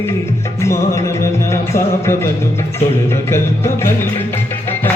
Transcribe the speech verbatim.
ಮಾನವನ ಪಾಪವನ್ನು ತೊಳೆವ ಕಲ್ಪಬಲಿ